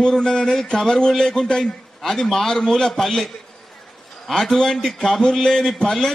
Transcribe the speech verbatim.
ఊరు ఉన్నదనేది కబర్ కూడా లేకుండా అది మారుమూల పల్లె. అటువంటి కబుర్ లేని పల్లె